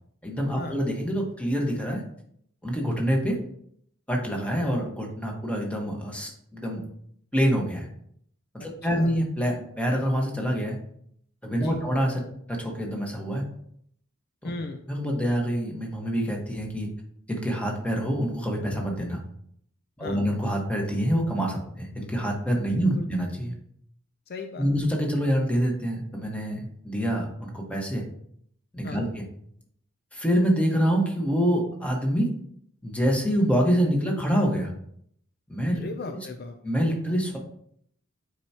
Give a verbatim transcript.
एकदम आप हाँ, अगर देखेंगे तो क्लियर दिख रहा है, उनके घुटने पे कट लगा है और घुटना पूरा एकदम अ, स एकदम प्लेन हो गया है। मतलब पैर अच्छा। नहीं है, प्लै पैर अगर वहाँ से चला गया है, तभी ना वो जी। चमड़ा ऐसा टच होके एकदम ऐसा हुआ है। तो हुँ, मेरे को बहुत दया आ गई, मेरी मम्मी भी कहती है कि जिनके हाथ-पैर हो उनको कभी पैसा मत देना। हाँ, भगवान ने उनको हाथ-पैर दिए हैं, वो कमा सकते हैं, जिनके हाथ-पैर नहीं है उनको बिल्कुल, देना चाहिए। सही बात मैंने है। सोचा कि चलो यार दे देते हैं, तो मैंने दिया उनको पैसे निकाल हाँ, के। फिर मैं देख रहा हूँ कि वो आदमी जैसे ही वो बॉगी से निकला खड़ा हो गया। मैं अरे लिटरली बाप स रे बाप! मैं लिटरली शॉक